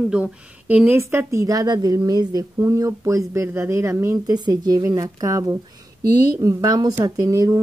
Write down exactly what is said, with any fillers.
en esta tirada del mes de junio pues verdaderamente se lleven a cabo y vamos a tener un